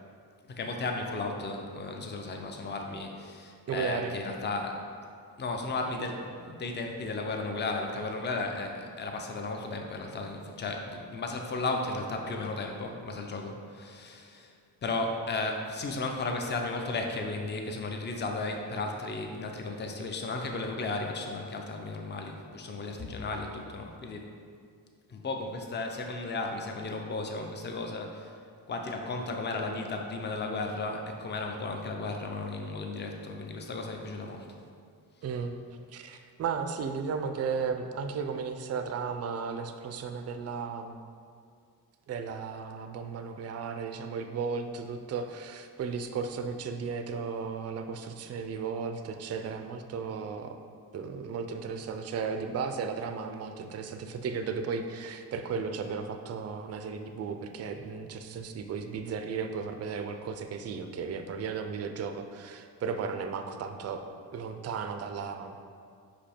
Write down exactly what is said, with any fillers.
Perché molte armi in Fallout, non so se lo sai, ma sono armi eh, che in realtà no, sono armi del, dei tempi della guerra nucleare, perché la guerra nucleare era passata da molto tempo in realtà, cioè in base al Fallout in realtà più o meno tempo, in base al gioco. Però eh, si usano ancora queste armi molto vecchie, quindi che sono riutilizzate per altri, in altri contesti, quindi ci sono anche quelle nucleari, ma ci sono anche altre armi normali, poi ci sono quelle artigianali e tutto, no? Quindi un po' con queste, sia con le armi, sia con i robot, sia con queste cose, qua ti racconta com'era la vita prima della guerra e com'era un po' anche la guerra, ma in modo indiretto, quindi questa cosa mi è piaciuta molto. Mm. Ma sì, diciamo che anche come inizia la trama, l'esplosione della, della bomba nucleare, diciamo il Vault, tutto quel discorso che c'è dietro alla costruzione di Vault, eccetera, è molto, molto interessante, cioè di base la trama è molto interessante, infatti credo che poi per quello ci abbiano fatto una serie tivù, perché in un certo senso ti puoi sbizzarrire e puoi far vedere qualcosa che sì, ok, proviene da un videogioco, però poi non è manco tanto lontano dalla